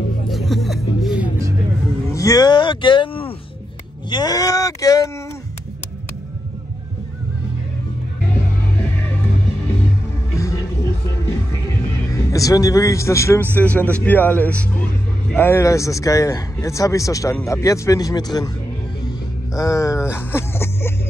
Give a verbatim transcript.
Jürgen! Jürgen! Jetzt hören die wirklich, das Schlimmste ist, wenn das Bier alle ist. Alter, ist das geil. Jetzt habe ich es verstanden. Ab jetzt bin ich mit drin. Äh.